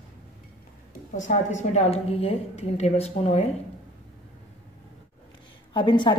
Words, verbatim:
और साथ इसमें डाल दूंगी ये तीन टेबलस्पून ऑयल। अब इन सारी